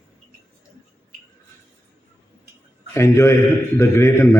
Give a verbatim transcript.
enjoy the great and